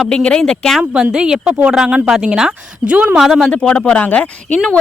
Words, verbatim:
அப்படிங்கிற இந்த கேம்ப் வந்து எப்போ போடுறாங்கன்னு பார்த்தீங்கன்னா ஜூன் மாதம் வந்து போட போகிறாங்க. இன்னும்